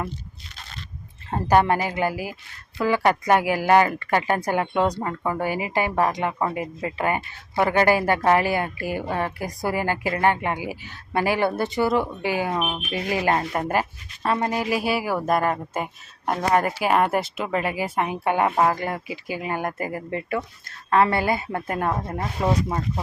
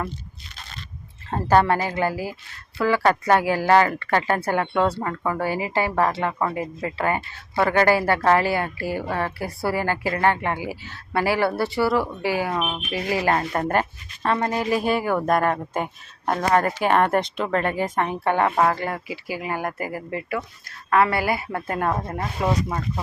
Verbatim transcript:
ಅಂಥ ಮನೆಗಳಲ್ಲಿ ಫುಲ್ ಕತ್ಲಾಗಿ ಎಲ್ಲ ಕರ್ಟನ್ಸ್ ಎಲ್ಲ ಕ್ಲೋಸ್ ಮಾಡಿಕೊಂಡು ಎನಿ ಟೈಮ್ ಬಾಗಿಲು ಹಾಕ್ಕೊಂಡು ಇದ್ಬಿಟ್ರೆ ಹೊರಗಡೆಯಿಂದ ಗಾಳಿ ಆಗಲಿ ಸೂರ್ಯನ ಕಿರಣಗಳಾಗಲಿ ಮನೇಲಿ ಒಂದು ಚೂರು ಬೀಳಲಿಲ್ಲ ಅಂತಂದರೆ ಆ ಮನೆಯಲ್ಲಿ ಹೇಗೆ ಉದ್ಧಾರ ಆಗುತ್ತೆ ಅಲ್ವಾ? ಅದಕ್ಕೆ ಆದಷ್ಟು ಬೆಳಗ್ಗೆ ಸಾಯಂಕಾಲ ಬಾಗಿಲ ಕಿಟಕಿಗಳನ್ನೆಲ್ಲ ತೆಗೆದುಬಿಟ್ಟು ಆಮೇಲೆ ಮತ್ತೆ ನಾವು ಅದನ್ನು ಕ್ಲೋಸ್ ಮಾಡ್ಕೊ